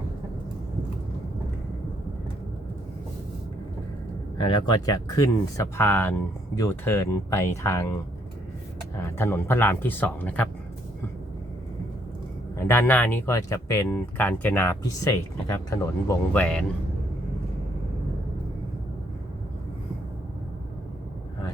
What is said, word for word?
แล้วก็จะขึ้นสะพานยูเทิร์นไปทางถนนพระรามที่สองนะครับด้านหน้านี้ก็จะเป็นกาญจนาภิเษกนะครับถนนวงแหวน